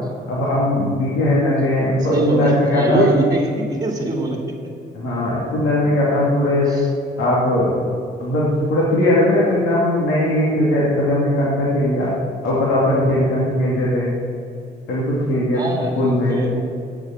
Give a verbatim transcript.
अब हम पीछे हटना चाहिए, तो सही स्कूल बोले, लाइफ में क्या था। ये ये ये सही बोले। हाँ, स्कूल लाइफ में क्या था, पूरे आप मतलब पूरा फ्री रहते थे, तो एकदम नई नई गेम खेलते रहते थे। कभी हमने कंचा खेल लिया, अब बताओ कंचे कंचे खेलते थे, कभी कुछ खेल लिया हाँ स्कूल में। बिल्कुल।